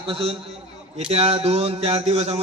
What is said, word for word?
पासून येत्या दोन चार दिवसामध्ये